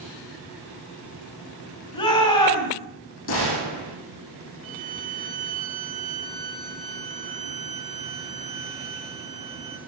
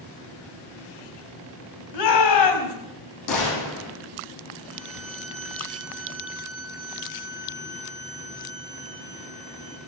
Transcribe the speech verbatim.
(no speech)